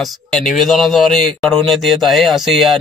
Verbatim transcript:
निवेदनाद्वारे कळवण्यात येत आहे, असे या